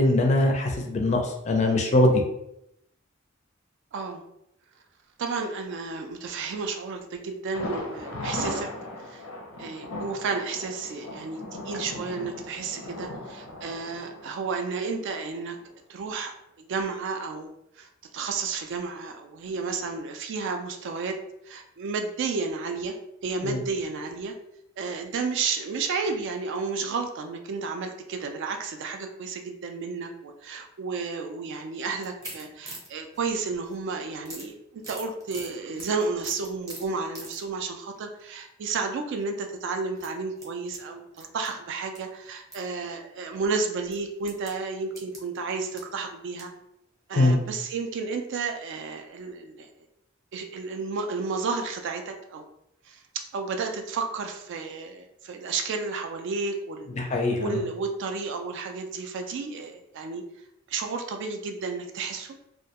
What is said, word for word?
إن أنا حاسس بالنقص، أنا مش راضي. آه. طبعًا أنا متفهّمة شعورك ده جدًا وإحساسك، آآ هو فعلًا إحساس يعني تقيل شوية إنّك تحس كده. آآ هو إن أنت إنّك تروح جامعة أو تتخصّص في جامعة وهي مثلًا فيها مستويات ماديًا عالية، هي إمم. ماديًا عالية، آآ ده مش مش عيب يعني أو مش غلطة إنّك أنت عملت كده، بالعكس ده حاجة كويسة جدًا منّك و و ويعني أهلك آآ كويس إن هم يعني أنت قُلت زنقوا نَفْسهم وجُم على نَفْسهم عشان خاطر يساعدوك إن أنت تتعلّم تعليم كويس أو تلتحق بحاجة آآ آآ مناسبة ليك وأنت يمكن كنت عايز تلتحق بيها. آآ إمم. بس يمكن أنت آآ ال ال ال الم المظاهر خدعتك أو أو بدأت تفكّر في في الأشكال اللي حواليك وال دي حقيقة آه. وال والطريقة والحاجات دي، فدي آآ يعني شعور طبيعي جدًا إنّك تحسّه.